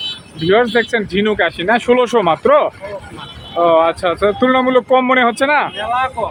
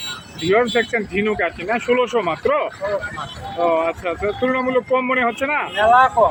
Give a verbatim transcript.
Viewers দেখছেন ঝিনুক আশি না, ষোলোশো মাত্র। ও আচ্ছা আচ্ছা, তুলনামূলক কম মনে হচ্ছে না? মেলা কম।